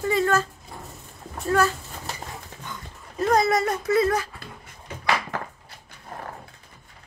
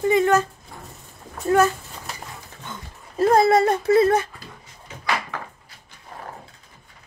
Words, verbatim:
Plus loin. Loin. Loin, loin, loin, plus loin.